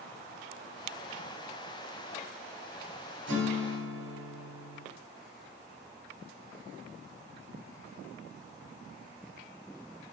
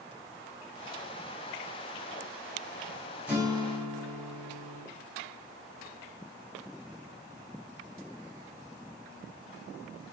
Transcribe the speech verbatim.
(no speech)